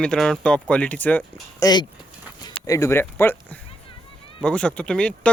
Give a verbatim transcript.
मित्रांनो टॉप क्वालिटीचं एक ए डुबऱ्या पळ बघू शकतो तुम्ही.